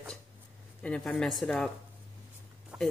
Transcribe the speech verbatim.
and if I mess it up,